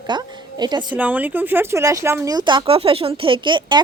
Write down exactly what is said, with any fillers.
এটা। আসসালামু আলাইকুম স্যার, চলে আসলাম নিউ তাকওয়া ফ্যাশন থেকে।